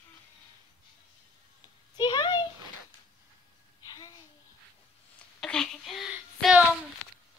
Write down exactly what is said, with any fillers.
Say hi. Hi. Okay. So